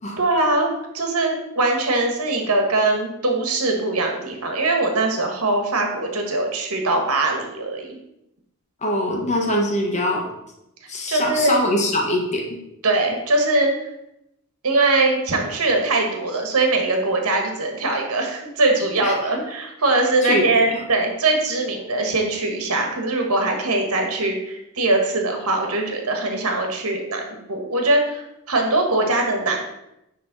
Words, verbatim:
对啊，就是完全是一个跟都市不一样的地方，因为我那时候法国就只有去到巴黎而已，哦，那算是比较小，就是稍微少一点。对，就是因为想去的太多了，所以每个国家就只能挑一个最主要的，或者是那些去对最知名的先去一下。可是如果还可以再去第二次的话，我就觉得很想要去南部。我觉得很多国家的南